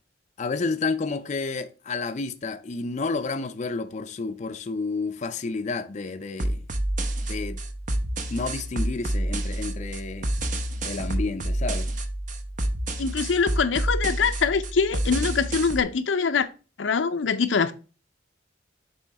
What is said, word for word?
A veces están como que a la vista y no logramos verlo por su, por su facilidad de, de, de no distinguirse entre, entre el ambiente, ¿sabes? Inclusive los conejos de acá, ¿sabes qué? En una ocasión un gatito había agarrado un gatito de